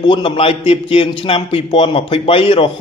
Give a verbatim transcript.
buôn tầm lại tiệp chiêng năm pi pon mà phải bay rồi